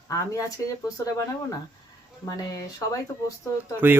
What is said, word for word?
আমি আজকে যে পোস্তটা বানাবো না, মানে সবাই তো পোস্ত